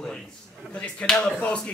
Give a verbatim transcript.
Because it's Canelo Bosky.